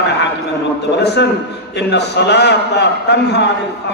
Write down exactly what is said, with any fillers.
হাকিমের মধ্যে বলেছেন ইন্নাস সালাতা তানহা আনিল